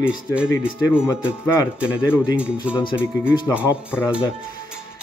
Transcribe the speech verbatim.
erilist, erilist elumõtet väärt ja need elutingimused on seal ikkagi üsna haprad.